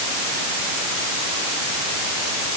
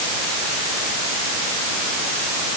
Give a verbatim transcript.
(no speech)